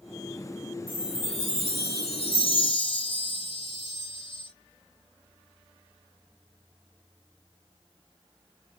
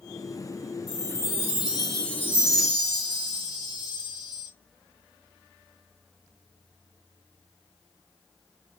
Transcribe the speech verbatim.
(no speech)